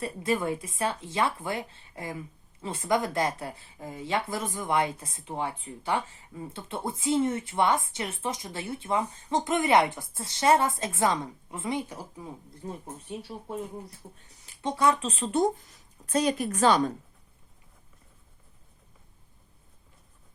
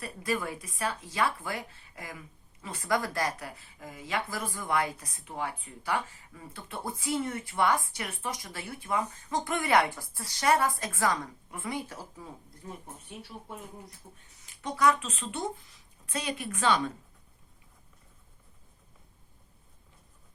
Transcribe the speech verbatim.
дивитися, як ви ну, себе ведете, як ви розвиваєте ситуацію. Та? Тобто оцінюють вас через те, що дають вам, ну, провіряють вас. Це ще раз екзамен. Розумієте? От, ну, візьму якогось іншого кольору ручку. По карту суду це як екзамен.